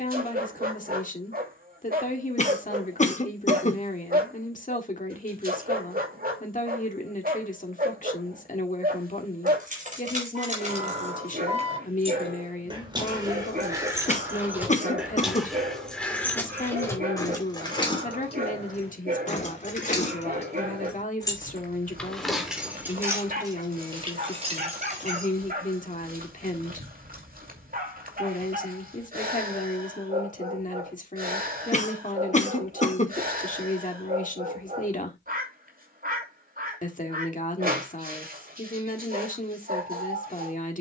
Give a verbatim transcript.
found by his conversation that though he was the son of a great Hebrew grammarian, and himself a great Hebrew scholar, and though he had written a treatise on fluxions and a work on botany, yet he was not a mere mathematician, a mere grammarian, or a mere botanist, no yet a mere pedant. His friend, the London jeweller, had recommended him to his brother, a rich Israelite who had a valuable store in Gibraltar, and who wanted a young man to assist him, on whom he could entirely depend. Lord Antony, his vocabulary was more limited than that of his friend. He only found an oath or two with which to show his admiration for his leader. Essay on the Garden of Cyrus. His imagination was so possessed by the idea